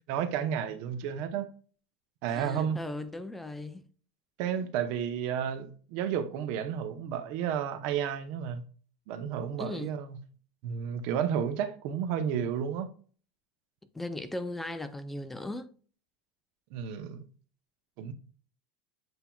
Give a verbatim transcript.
nói cả ngày luôn chưa hết á. À hôm Ừ, đúng rồi. cái tại vì ờ, giáo dục cũng bị ảnh hưởng bởi ờ, a i nữa mà, bị ảnh hưởng bởi Ừ. ờ, ừm, kiểu ảnh hưởng chắc cũng hơi nhiều luôn á. Nên nghĩ tương lai là còn nhiều nữa. Ừm, cũng